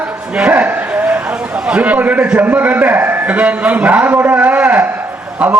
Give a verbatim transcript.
super கட்ட செம்ம கட்ட நான் கூட